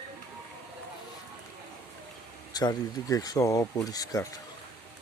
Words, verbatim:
চারিদিকে সব অপরিষ্কার।